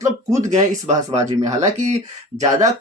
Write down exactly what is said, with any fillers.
मतलब कूद गए इस बहसबाजी में। हालांकि ज्यादा